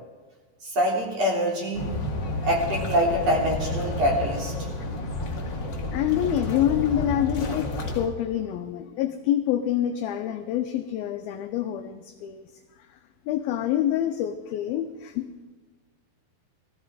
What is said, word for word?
Psychic energy acting like a dimensional catalyst. And being everyone in the lab is like totally normal. Let's keep poking the child until she tears another hole in space. Like, are you guys okay?